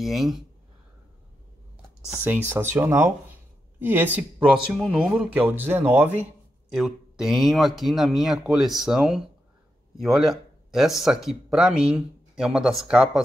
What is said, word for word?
Hein? Sensacional. E esse próximo número, que é o dezenove, eu tenho aqui na minha coleção. E olha, essa aqui pra mim é uma das capas